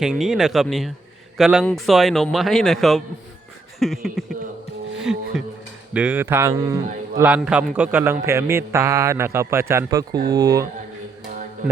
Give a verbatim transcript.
แห่งนี้นะครับนี่กำลังซอยหน่อไม้นะครับเด้อทางลานธรรมก็กำลังแผ่เมตตานะครับอาจารย์พระครู